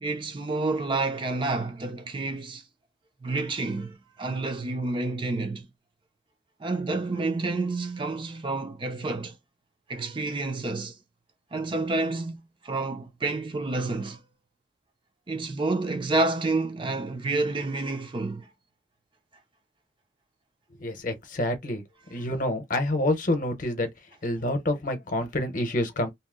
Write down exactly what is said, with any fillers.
It's more like an app that keeps glitching unless you maintain it. And that maintenance comes from effort, experiences, and sometimes from painful lessons. It's both exhausting and weirdly meaningful. Yes, exactly. You know, I have also noticed that a lot of my confidence issues come